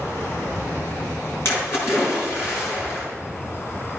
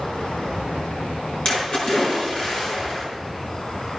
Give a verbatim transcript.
(no speech)